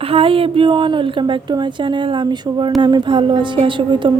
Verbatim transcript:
Hi everyone, welcome back to my channel. আমি সুবর্ণা, আমি ভালো আছি, আশা করি তোমরা